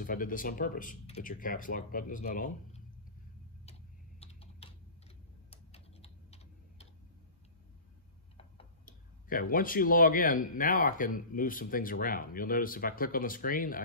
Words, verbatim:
if I did this on purpose, that your caps lock button is not on. Okay, once you log in, now I can move some things around. You'll notice if I click on the screen, I